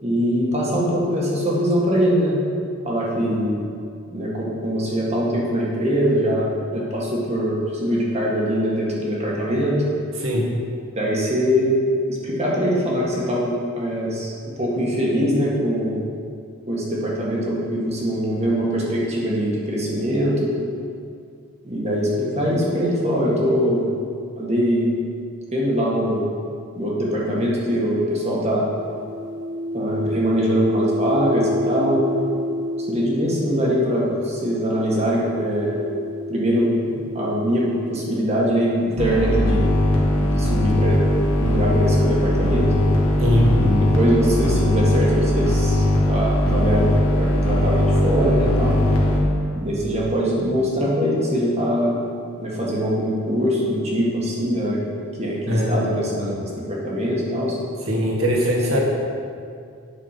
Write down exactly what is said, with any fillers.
e passar um pouco dessa sua visão para ele, né? Falar que, né, como, como você já está há um tempo na empresa, já, já passou por, já subiu de cargo ali, né, dentro do departamento. Sim. Daí você explicar para ele, falar que você está um, é, um pouco infeliz, né, com, com esse departamento e você não, não vê uma perspectiva de, de crescimento. E daí explicar isso para ele, falar, ó, eu tô andei vendo lá no, no outro departamento que o pessoal tá, tá remanejando umas vagas e tal. Gostaria de ver se não daria para vocês analisarem é, primeiro a minha possibilidade, né, interna aqui de, de subir para lugar nesse departamento. Uhum. Depois, se, se der certo, vocês trabalham trabalho de fora, né, tal. Daí você já pode mostrar para ele que você já está, né, fazendo algum curso do tipo assim, da, que é requisitado para esse, esse departamento e tal. Sim, interessante, sabe?